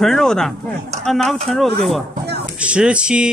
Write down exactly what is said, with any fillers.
纯肉的，啊，拿个纯肉的给我，十七。